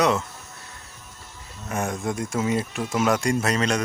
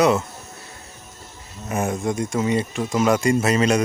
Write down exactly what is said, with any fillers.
তো যদি তুমি একটু তোমরা তিন ভাই মিলে